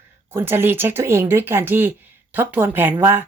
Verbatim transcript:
คุณจะรีเช็คตัวเองด้วยการที่ทบทวนแผนว่า